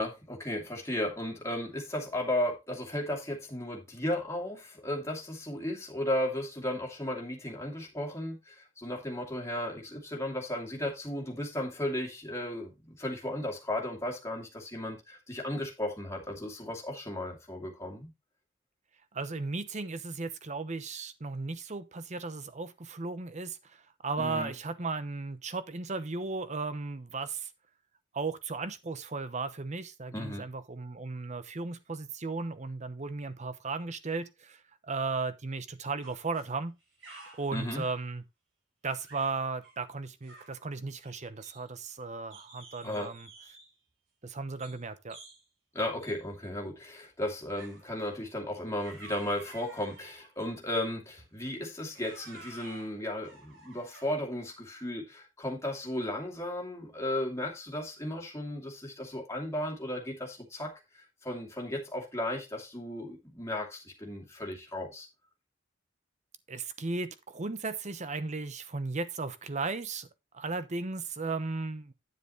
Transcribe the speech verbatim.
Ja, okay, verstehe. Und, ähm, ist das aber also, fällt das jetzt nur dir auf, äh, dass das so ist oder wirst du dann auch schon mal im Meeting angesprochen, so nach dem Motto: „Herr X Y, was sagen Sie dazu?“ Und du bist dann völlig äh, völlig woanders grade und weißt gar nicht, dass jemand dich angesprochen hat. Also, ist so was auch schon mal vorgekommen? Also, im Meeting ist es jetzt, glaube ich, noch nicht so passiert, dass es aufgeflogen ist, aber Mhm. ich hatte mal 'n Jobinterview, ähm, was auch zu anspruchsvoll war für mich. Da ging's Mhm. einfach um um 'ne Führungsposition und dann wurden mir 'n paar Fragen gestellt, äh, die mich total überfordert haben. Und, Mhm. ähm, das war da konnte ich mi das konnte ich nicht kaschieren. Das ha das, äh, hat dann, Ah. ähm das haben sie dann gemerkt, ja. Ja, okay, okay, ja gut. Das, ähm, kann natürlich dann auch immer wieder mal vorkommen. Und, ähm, wie ist es jetzt mit diesem, ja, Überforderungsgefühl? Kommt das so langsam? Äh, merkst du das immer schon, dass sich das so anbahnt oder geht das so zack von von jetzt auf gleich, dass du merkst: „Ich bin völlig raus?“ Es geht grundsätzlich eigentlich von jetzt auf gleich. Allerdings, ähm